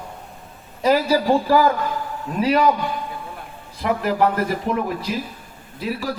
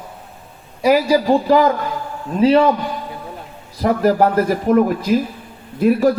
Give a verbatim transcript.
এই যে বুদ্ধর নিয়ম শ্রদ্ধা বান্ধে যে ফলো করছি দীর্ঘ